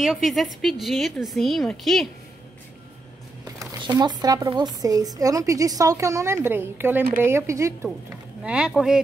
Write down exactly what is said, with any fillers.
E eu fiz esse pedidozinho aqui. Deixa eu mostrar pra vocês. Eu não pedi só o que eu não lembrei. O que eu lembrei, eu pedi tudo, né? Correria.